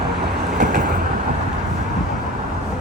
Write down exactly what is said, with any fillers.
(no speech)